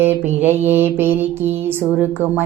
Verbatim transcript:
பிழையே பெருக்கி சுருக்கும்